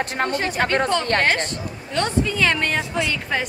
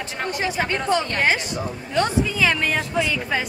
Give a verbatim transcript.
Zaczynam mówić, a wy rozwijacie. Rozwiniemy na swojej kwestii.